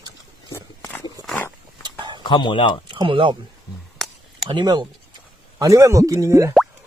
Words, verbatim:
ข้าวหมูแล้วข้าวหมูแล้วอันนี้แม่หมดอันนี้แม่หมดกินอย่างนี้เลย